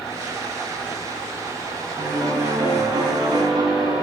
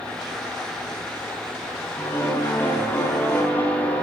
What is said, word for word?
(no speech)